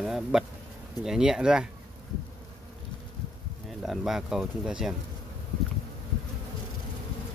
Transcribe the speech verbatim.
Nó bật nhẹ nhẹ ra. Đàn ba cầu chúng ta xem.